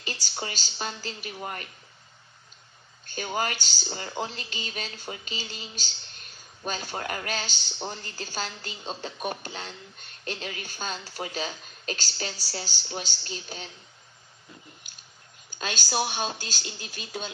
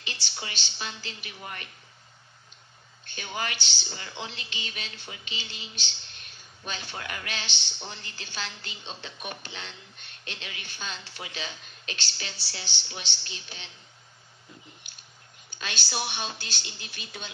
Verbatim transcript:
its corresponding reward. Rewards were only given for killings, while for arrests, only the funding of the Koplan and a refund for the expenses was given. I saw how this individual